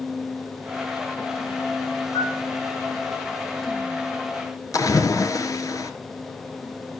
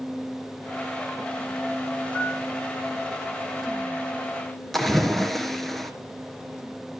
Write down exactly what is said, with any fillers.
(no speech)